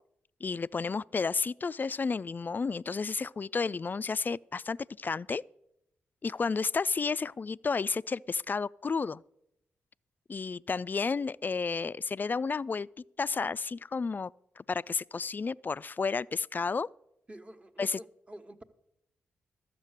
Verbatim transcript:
y le ponemos pedacitos de eso en el limón y entonces ese juguito de limón se hace bastante picante y cuando está así ese juguito ahí se echa el pescado crudo y también eh, se le da unas vueltitas así como que para que se cocine por fuera el pescado. Sí, un, un- Pues un- un- un